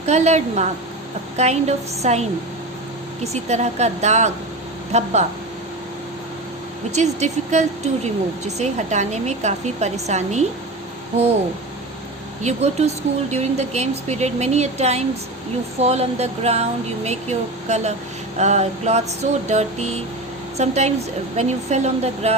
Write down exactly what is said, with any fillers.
Coloured mark, a kind of sine, किसी तरह का दाग, धब्बा, which is difficult to remove, जिसे हटाने में काफ़ी परेशानी हो. You go to school during the games period, many a times you fall on the ground, you make your color uh, clothes so dirty. Sometimes when you fell on the ground,